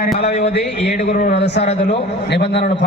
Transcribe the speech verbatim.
కాల వ్యవధి ఏడుగురు రథసారథులు నిబంధనలు